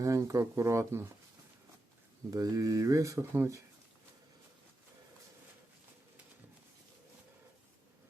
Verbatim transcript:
Легенько, акуратно даю їй висохнути.